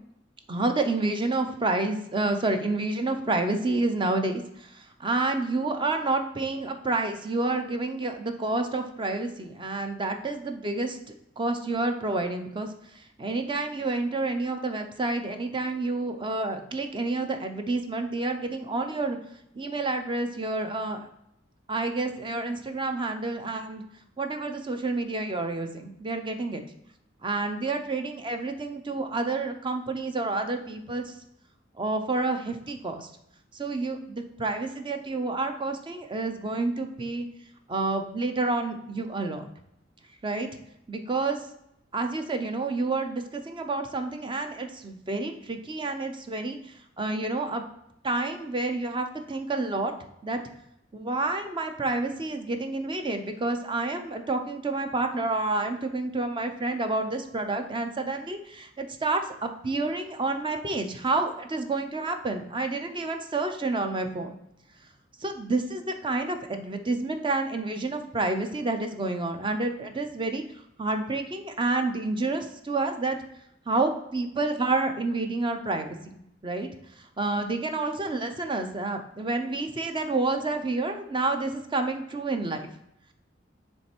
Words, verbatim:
how the invasion of price uh, sorry invasion of privacy is nowadays, and you are not paying a price, you are giving your- the cost of privacy, and that is the biggest cost you are providing. Because anytime you enter any of the website, anytime you uh, click any of the advertisement, they are getting all your email address, your uh, I guess your Instagram handle, and whatever the social media you're using, they are getting it. And they are trading everything to other companies or other people's uh, for a hefty cost. So you, the privacy that you are costing is going to pay uh, later on you a lot, right? Because as you said, you know, you are discussing about something and it's very tricky, and it's very, uh, you know, a time where you have to think a lot that why my privacy is getting invaded, because I am talking to my partner or I am talking to my friend about this product, and suddenly it starts appearing on my page. How it is going to happen? I didn't even search it on my phone. So this is the kind of advertisement and invasion of privacy that is going on, and it, it is very heartbreaking and dangerous to us that how people are invading our privacy, right? Uh, they can also listen us uh, when we say that walls are here. Now this is coming true in life.